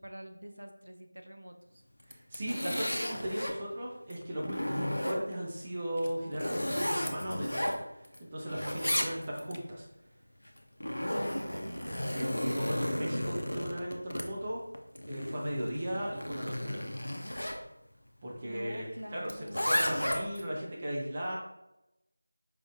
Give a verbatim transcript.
para los desastres y terremotos. Sí, la suerte que hemos tenido nosotros es que los últimos fuertes han sido generalmente fin de semana o de noche. Entonces las familias pueden estar juntas. Sí, yo me acuerdo en México que estuve una vez en un terremoto, eh, fue a mediodía y fue una locura. Porque, claro, se, se cortan los caminos, la gente queda aislada.